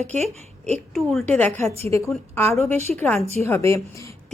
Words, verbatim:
একে একটু উল্টে দেখাচ্ছি, দেখুন আরও বেশি ক্রাঞ্চি হবে।